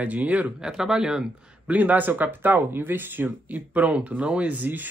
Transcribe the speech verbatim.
dinheiro é trabalhando. Blindar seu capital? Investindo. E pronto, não existe